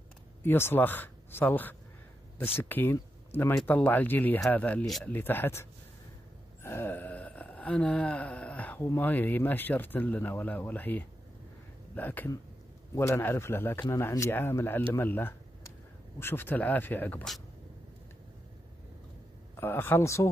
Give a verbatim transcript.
يصلخ صلخ بالسكين لما يطلع الجلي هذا اللي اللي تحت. انا وما هي ما اشجرت لنا ولا ولا هي، لكن ولا نعرف له، لكن انا عندي عامل علم له وشفت العافية عقبه. اخلصه